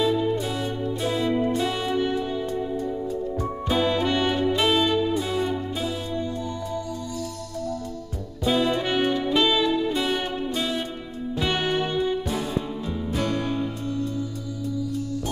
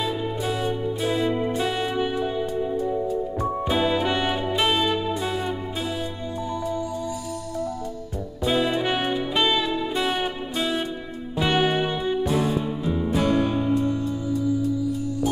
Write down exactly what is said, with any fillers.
(no speech)